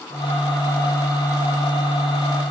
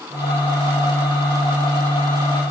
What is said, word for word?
(no speech)